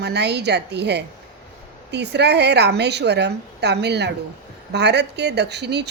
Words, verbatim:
मनाई जाती है। तीसरा है रामेश्वरम, तमिलनाडु। भारत के दक्षिणी